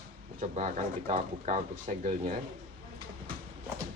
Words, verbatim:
Coba akan kita buka untuk segelnya.